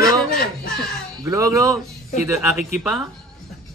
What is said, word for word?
Glo, glo, qui est de Harry Kipa.